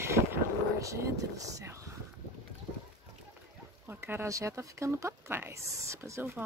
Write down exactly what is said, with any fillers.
Gente do céu. O acarajé tá ficando pra trás. Depois eu volto.